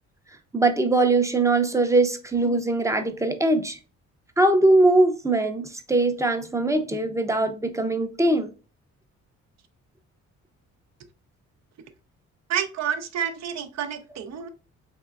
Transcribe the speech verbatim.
But evolution also risks losing radical edge. How do movements stay transformative without becoming tame? By constantly reconnecting